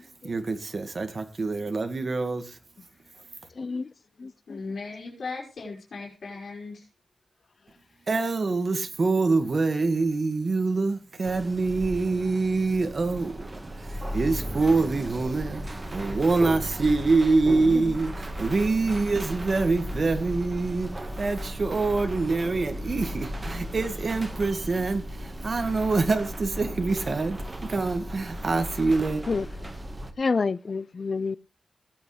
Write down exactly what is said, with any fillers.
You're a good sis. I talk to you later. Love you, girls. Thanks. Many blessings, my friend. L is for the way you look at me. O is for the only one I see. V is very, very extraordinary. And E is Empress. And I don't know what else to say besides gone. I'll see you later. I like that, honey.